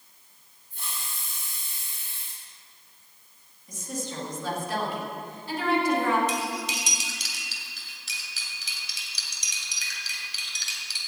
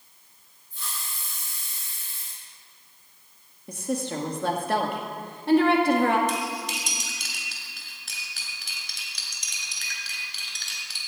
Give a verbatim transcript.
His sister was less delicate and directed her up.